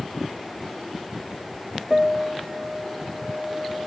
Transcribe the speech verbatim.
(no speech)